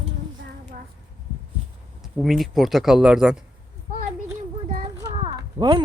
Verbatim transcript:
Daha var. Bu minik portakallardan. Var, benim burada var. Var mı?